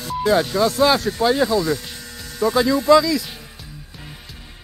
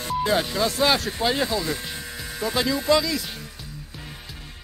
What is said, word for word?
Красавчик, поехал же. Только не упарись.